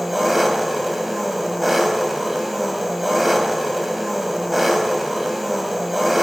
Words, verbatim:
(no speech)